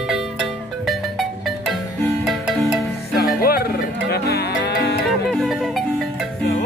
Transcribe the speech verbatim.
Sabor.